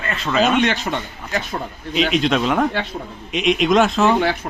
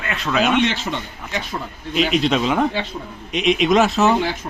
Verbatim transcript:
একশো টাকা, একশো টাকা, একশো টাকা এই জুতাগুলো না, একশো টাকা এগুলো সহ একশো টাকা।